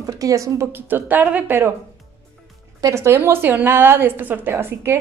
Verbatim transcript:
porque ya es un poquito tarde, pero, pero estoy emocionada de este sorteo, así que